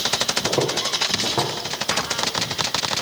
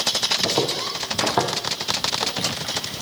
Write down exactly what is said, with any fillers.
(no speech)